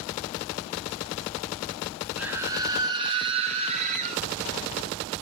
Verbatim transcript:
(no speech)